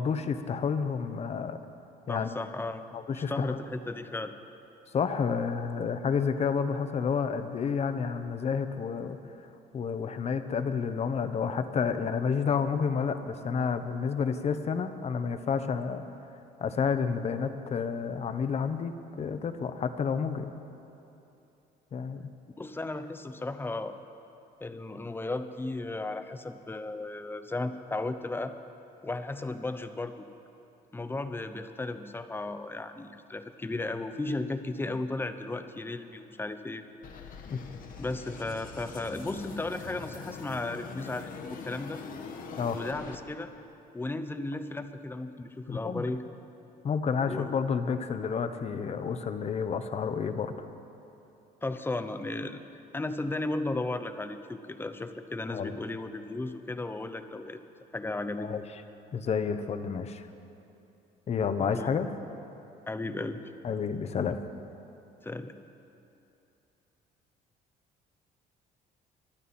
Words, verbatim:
رضوش يفتحوا لهم آه، صح يعني صح اه ما رضوش يفتحوا. اشتهرت الحتة دي فعلا. صح. آه، حاجة زي كده برضه حصل، اللي هو قد إيه يعني عن مذاهب و... و- وحماية تقابل العملاء، اللي هو حتى يعني ماليش دعوة ممكن ولا لأ، بس أنا بالنسبة لسياستي أنا أنا ما ينفعش أ- أساعد إن بيانات آه، عميل عندي ت- تطلع حتى لو ممكن يعني. بص أنا بحس بصراحة الموبايلات دي على حسب آه، زي ما انت اتعودت بقى، وعلى حسب البادجت برضو. الموضوع ب- بيختلف بصراحة، يعني اختلافات كبيرة قوي، وفي شركات كتير قوي طلعت دلوقتي، ريلمي ومش عارف ايه. بس ف... ف... ف... بص انت اقول لك حاجة نصيحة، اسمع ريفيوز على اليوتيوب والكلام ده، اه ودعبس كده، وننزل نلف لفة كده، ممكن نشوف الأخبار ممكن. ايه. ممكن عايز أشوف برضه البيكسل دلوقتي وصل لإيه وأسعاره إيه برضه. وخلصانة يعني. أنا صدقني برضه أدور لك على اليوتيوب كده، أشوف لك كده ناس بتقول خلاص. ايه والريفيوز وكده، وأقول لك لو لقيت حاجة عجبتني. ماشي زي الفل ماشي. يلا عايز حاجة؟ حبيب قلبي. حبيبي سلام. سلام.